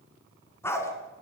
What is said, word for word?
(no speech)